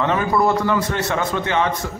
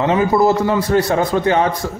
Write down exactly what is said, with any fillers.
మనం ఇప్పుడు పోతున్నాం శ్రీ సరస్వతి ఆర్ట్స్